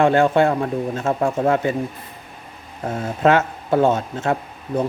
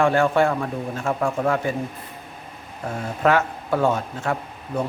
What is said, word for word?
แล้วค่อยเอามาดูนะครับปรากฏว่าเป็นพระประหลอดนะครับหลวง